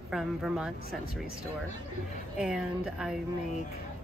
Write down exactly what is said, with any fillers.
from Vermont Sensory Store, and I make